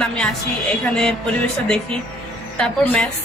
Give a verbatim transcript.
আমি আসি এখানে পরিবেশটা দেখি, তারপর ম্যাথস